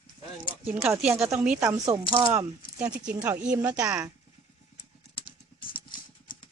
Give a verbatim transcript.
กินข้าวเที่ยงก็ต้องมีตำส้มพร้อมจังที่กินข้าวอิ่มเนาะจ้า